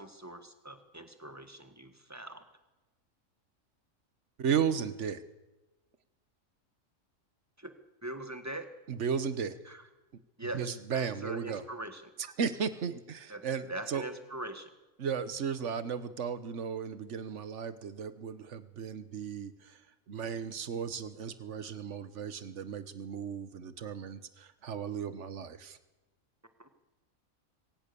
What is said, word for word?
source of inspiration you've found? Bills and debt. Bills and debt? Bills and debt. Yes. Just bam, there we go. Inspiration. That's, and that's so, an inspiration. Yeah, seriously, I never thought, you know, in the beginning of my life that that would have been the main source of inspiration and motivation that makes me move and determines how I live my life.